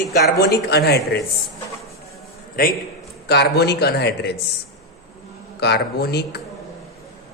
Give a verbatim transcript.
carbonic अनहाइड्रेट्स, right, carbonic अनहाइड्रेट्स, carbonic